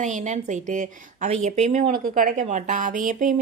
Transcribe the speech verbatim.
என்னன்னு சொல்லிட்டு அவன் எப்பயுமே உனக்கு கிடைக்க மாட்டான், அவன் எப்பயுமே